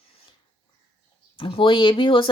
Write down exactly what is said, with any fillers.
वो ये भी हो